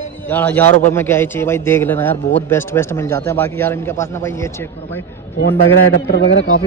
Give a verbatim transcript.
यार हजार रुपए में क्या ही चाहिए भाई, देख लेना यार, बहुत बेस्ट बेस्ट मिल जाते हैं। बाकी यार इनके पास ना भाई ये चेक करो भाई, फोन वगैरह एडाप्टर वगैरह काफी